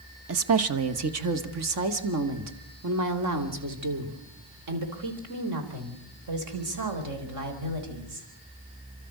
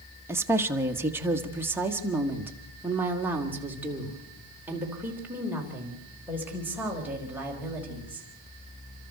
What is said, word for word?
especially as he chose the precise moment when my allowance was due, and bequeathed me nothing but his consolidated liabilities.